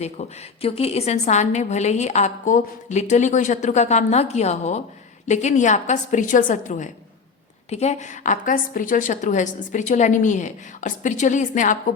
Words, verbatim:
देखो, क्योंकि इस इंसान ने भले ही आपको लिटरली कोई शत्रु का काम ना किया हो, लेकिन ये आपका स्पिरिचुअल शत्रु है, ठीक है, आपका स्पिरिचुअल शत्रु है, स्पिरिचुअल एनिमी है, और स्पिरिचुअली इसने आपको